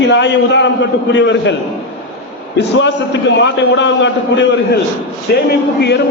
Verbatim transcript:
நாயை உதாரணம் காட்டக்கூடியவர்கள், விசுவாசத்துக்கு மாட்டை உதாரணம் காட்டக்கூடியவர்கள், சேமிப்புக்கு எறும்பு